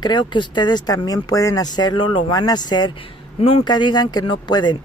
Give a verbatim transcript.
Creo que ustedes también pueden hacerlo, lo van a hacer. Nunca digan que no pueden.